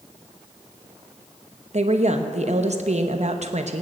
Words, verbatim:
They were young, the eldest being about twenty,